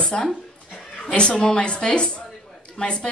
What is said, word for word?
Son. Esse é o meu MySpace. MySpace